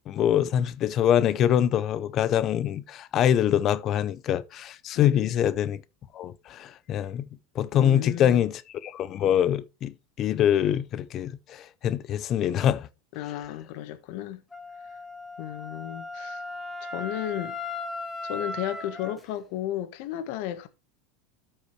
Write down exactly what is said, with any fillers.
뭐 삼십 대 초반에 결혼도 하고 가장 아이들도 낳고 하니까 수입이 있어야 되니까 뭐 그냥 보통 음, 직장인처럼 뭐 이- 일을 그렇게 했, 했습니다. 아, 그러셨구나. 음, 저는, 저는 대학교 졸업하고 캐나다에